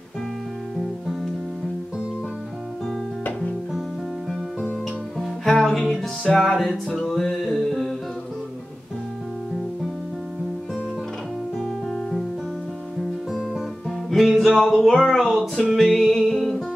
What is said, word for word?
How he decided to live. Means all the world to me.